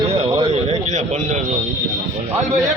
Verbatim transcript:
પંદર